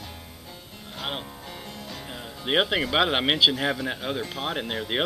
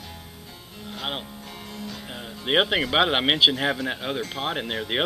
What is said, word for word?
I don't. Uh, the other thing about it, I mentioned having that other pot in there. The other